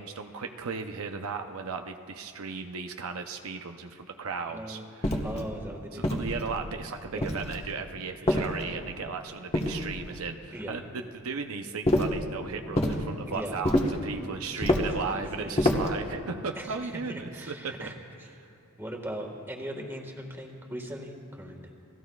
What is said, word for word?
It's done quickly, have you heard of that? Where like, they, they stream these kind of speed runs in front of crowds. Oh, oh is that what they do? So, yeah, like, it's like a big event that they do every year for charity, and they get like some of the big streamers in. Yeah. And they're, they're doing these things like these no hit runs in front of like yeah. thousands of people and streaming it live, and it's just like, how are you doing this? What about any other games you've been playing recently? Current?